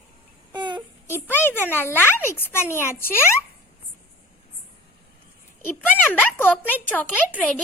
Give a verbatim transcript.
இப்போ இத நல்லா மிக்ஸ் பண்ணியாச்சு. இப்போ நம்ம கோகனட் சாக்லேட் ரெடி.